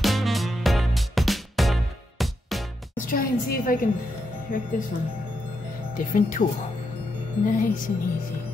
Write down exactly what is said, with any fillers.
Let's try and see if I can wreck this one. Different tool. Nice and easy.